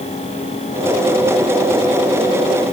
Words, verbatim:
(no speech)